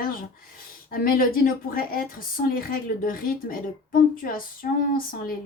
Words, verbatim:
La mélodie ne pourrait être sans les règles de rythme et de ponctuation, sans les